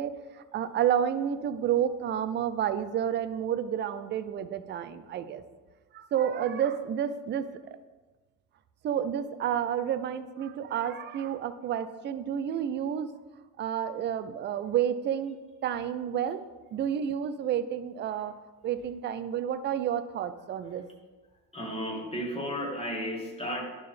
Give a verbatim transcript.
uh, allowing me to grow calmer, wiser, and more grounded with the time, I guess. So uh, this this this so this uh, reminds me to ask you a question. Do you use uh, uh, uh, waiting time well? Do you use waiting uh, waiting time well? What are your thoughts on this? Um, before I start